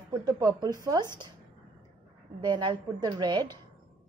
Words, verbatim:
Put the purple first, then I'll put the red,